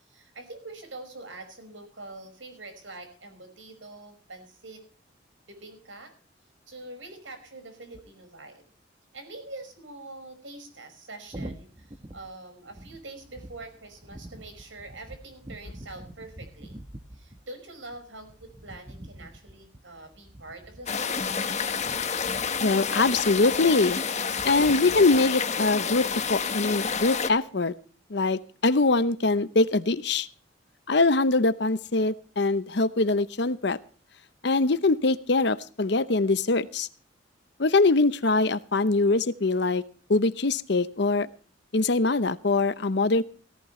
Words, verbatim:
I think we should also add some local favorites like embutido, pancit, bibingka to really capture the Filipino vibe. And maybe a small taste test session um, a few days before Christmas to make sure everything turns out perfectly. Don't you love how food planning can actually uh, be part of the celebration? Well, absolutely. And we can make it a group effort, I mean, group effort. Like everyone can take a dish. I'll handle the pancit and help with the lechon prep. And you can take care of spaghetti and desserts. We can even try a fun new recipe like ubi cheesecake or ensaymada for a modern